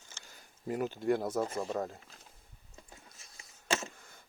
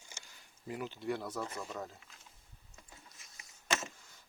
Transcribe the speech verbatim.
минуты две назад забрали.